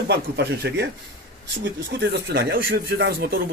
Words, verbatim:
W banku w waszym szefie, skutry do sprzedania. Ja już się sprzedałem z motoru,